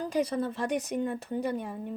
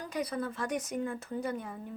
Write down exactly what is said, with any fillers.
한테 전화 받을 수 있는 동전이 아닙니다.